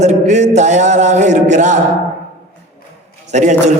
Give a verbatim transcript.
அதற்கு தயாராக இருக்கிறார். சரியா சொல்லு.